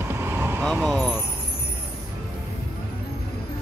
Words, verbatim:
Vamos.